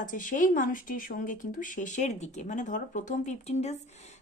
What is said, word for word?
আছে সেই মানুষটির সঙ্গে কিন্তু শেষের দিকে, মানে ধরো প্রথম ফিফটিন ডেজ